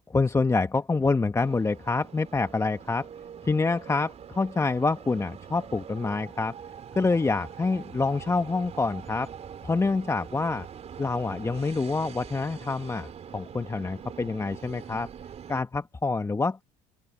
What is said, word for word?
คนส่วนใหญ่ก็กังวลเหมือนกันหมดเลยครับไม่แปลกอะไรครับทีเนี้ยครับเข้าใจว่าคุณอ่ะชอบปลูกต้นไม้ครับก็เลยอยากให้ลองเช่าห้องก่อนครับเพราะเนื่องจากว่าเราอะยังไม่รู้ว่าวัฒนธรรมอะของคนแถวนั้นเขาเป็นยังไงใช่ไหมครับการพักผ่อนหรือว่า